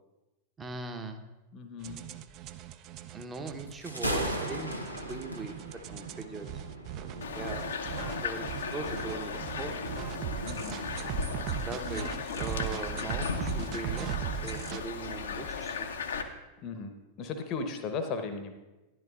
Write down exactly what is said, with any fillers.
М. Мгм. Ну, ничего, время боевые к этому придёт. Я говорю, тоже было нелегко. Да, то есть, э, научишься или нет, ты со временем учишься. Мгм. Но всё-таки учишься, да, со временем?